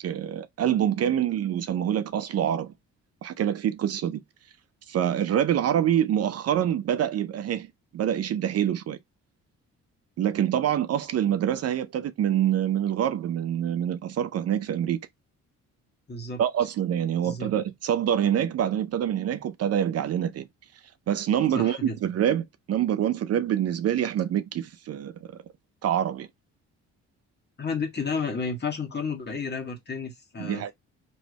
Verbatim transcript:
آه، ألبوم كامل وسموه لك أصله عربي، وحكى لك فيه القصة دي. فالراب العربي مؤخرا بدأ يبقى هه بدأ يشد حيله شوية. لكن طبعا أصل المدرسة هي ابتدت من من الغرب، من من الأفارقة هناك في أمريكا. ده بالظبط أصل ده، يعني هو ابتدى بالظبط اتصدر هناك، بعدين ابتدى من هناك وابتدى يرجع لنا تاني. بس نمبر صح واحد في كده. الراب نمبر واحد في الراب بالنسبة لي أحمد مكي في آه، كعربي. احمد مكي ده ما ما ينفعش نقارنه باي رابر تاني دي في حقيقة.